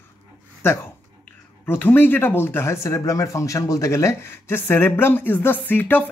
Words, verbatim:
দেখো প্রথমেই যেটা বলতে হয় সেরেব্রামের ফাংশন বলতে গেলে যে cerebrum is the seat of